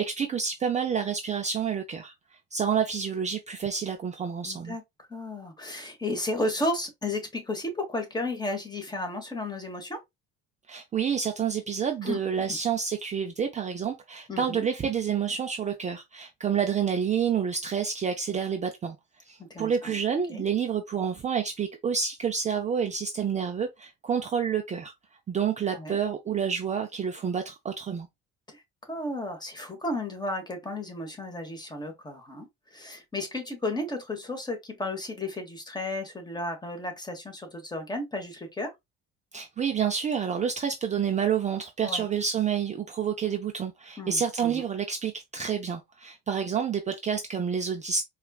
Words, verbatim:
Explique aussi pas mal la respiration et le cœur. Ça rend la physiologie plus facile à comprendre ensemble. D'accord. Et ces ressources, elles expliquent aussi pourquoi le cœur il réagit différemment selon nos émotions? Oui, certains épisodes de la science C Q F D, par exemple, parlent de Mhm. l'effet des émotions sur le cœur, comme l'adrénaline ou le stress qui accélèrent les battements. Pour les plus Intéressant. jeunes, Ok. les livres pour enfants expliquent aussi que le cerveau et le système nerveux contrôlent le cœur, donc la Ouais. peur ou la joie qui le font battre autrement. D'accord. C'est fou quand même de voir à quel point les émotions elles agissent sur le corps, hein. Mais est-ce que tu connais d'autres sources qui parlent aussi de l'effet du stress ou de la relaxation sur d'autres organes, pas juste le cœur? Oui, bien sûr, alors le stress peut donner mal au ventre, Ouais. perturber le sommeil ou provoquer des boutons, et Mhm. certains livres l'expliquent très bien. Par exemple, des podcasts comme Les Audis